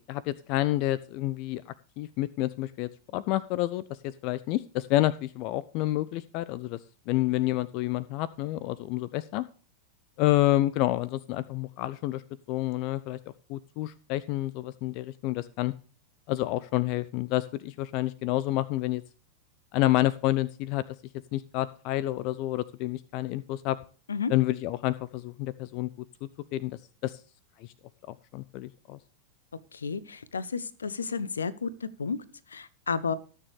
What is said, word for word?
habe jetzt keinen, der jetzt irgendwie aktiv mit mir zum Beispiel jetzt Sport macht oder so, das jetzt vielleicht nicht. Das wäre natürlich aber auch eine Möglichkeit, also, dass wenn wenn jemand so jemanden hat, ne, also umso besser. Ähm, genau, ansonsten einfach moralische Unterstützung, ne, vielleicht auch gut zusprechen, sowas in der Richtung, das kann also auch schon helfen. Das würde ich wahrscheinlich genauso machen, wenn jetzt einer meiner Freunde 'n Ziel hat, das ich jetzt nicht gerade teile oder so oder zu dem ich keine Infos habe, Mhm. dann würde ich auch einfach versuchen, der Person gut zuzureden. Das das reicht oft auch schon völlig aus. Okay, das ist das ist ein sehr guter Punkt, aber